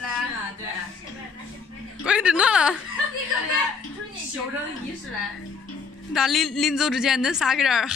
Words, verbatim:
啊，对。关于真的了。这个修整仪式嘞。那临临走之前，恁仨给点儿。